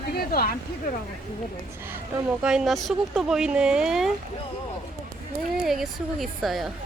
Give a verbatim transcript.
그래도 안 피더라고 그거를. 또 뭐가 있나? 수국도 보이네. 네, 여기 수국 있어요.